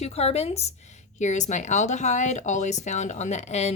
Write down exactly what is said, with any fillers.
two carbons. Here's my aldehyde, always found on the end